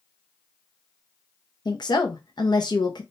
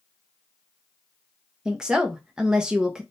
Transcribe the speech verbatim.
Think so, unless you will